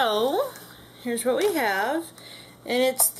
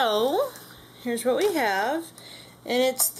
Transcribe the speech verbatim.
So here's what we have, and it's